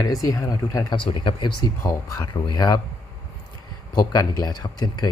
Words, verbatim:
เอฟ ซี ห้าร้อยทุกท่านครับสวัสดีครับ เอฟ ซี พอลพารวยครับพบกันอีกแล้วครับเช่นเคย